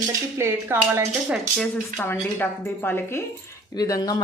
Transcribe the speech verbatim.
ఇంతకీ ప్లేట్ కావాలంటే సెట్ చేసి ఇస్తామండి డక్ దీపాలకి ఈ విధంగా